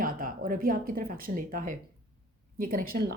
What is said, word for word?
आता और अभी आपकी तरफ एक्शन लेता है, ये कनेक्शन